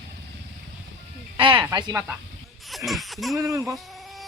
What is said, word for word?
Eh, paisi mata. Ini bener bos.